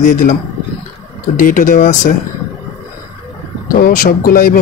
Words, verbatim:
দিয়ে দিলাম, তো ডেটও দেওয়া আছে। তো সবগুলাই